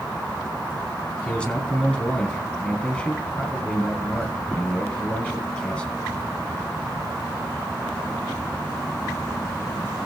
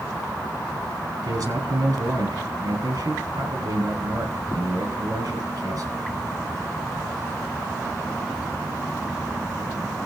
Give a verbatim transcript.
He has not come in to lunch, and I think she probably might not come in to lunch with Cassie.